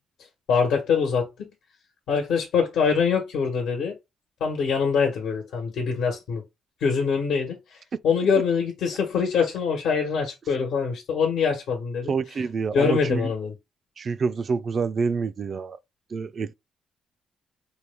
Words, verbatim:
Bardaktan uzattık. Arkadaş baktı ayran yok ki burada dedi. Tam da yanındaydı böyle tam dibinde aslında. Gözünün önündeydi. Onu görmedi gitti sıfır hiç açılmamış ayranı açıp böyle koymuştu. Onu niye açmadın dedi. Çok iyiydi ya. Ama Görmedim çiğ, onu dedi. çiğ köfte çok güzel değil miydi ya? E, Et